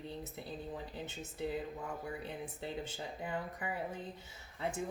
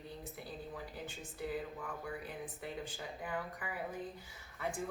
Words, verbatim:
To anyone interested while we're in a state of shutdown currently. I do